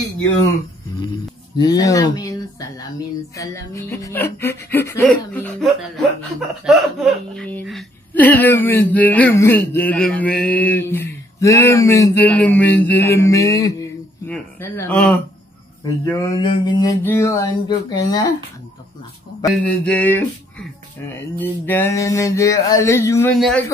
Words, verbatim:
Yung salamin, salamin, salamin, salamin, salamin, salamin, salamin, salamin, salamin, salamin, salamin, salamin, salamin. Oh, medyo lang ginagawa, antok ka na? Antok na ako. Ano na tayo? Dala na tayo, alas mo na ako.